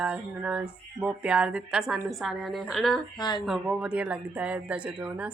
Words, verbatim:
ਨਾਲ ਬਹੁਤ ਪਿਆਰ ਦਿੱਤਾ ਸਾਨੂੰ ਸਾਰਿਆਂ ਨੇ, ਹਨਾ। ਬਹੁਤ ਵਧੀਆ ਲੱਗਦਾ ਹੈ ਏਦਾਂ ਜਦੋਂ ਨਾ